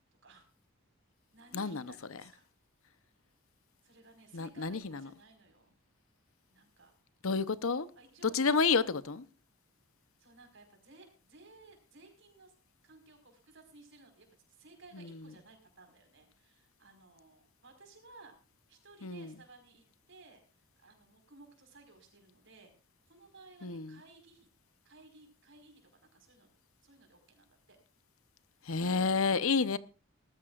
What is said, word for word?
何なのそれ。な何日なの。どういうこと。どっちでもいいよってこと。そうなんかやっぱ税税税金の関係をこう複雑にしてるのってやっぱ正解がいっこじゃないパターンだよね。うん、あの私は一人でスタバに行って、うん、あの黙々と作業してるので、この場合は、ね、会議費、会議会議費とかなんかそういうのそういうので OK なんだって。へえ、いいね。